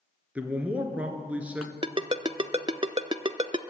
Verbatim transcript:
They will more probably set